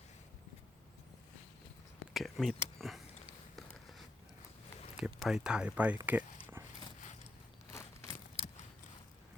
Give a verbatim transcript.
แกะมีดเก็บไปถ่ายไปแกะ